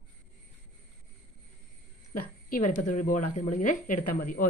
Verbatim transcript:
ഈ വലിപ്പത്തിലൊരു ബോളാക്കി നമ്മളിങ്ങനെ എടുത്താൽ മതി.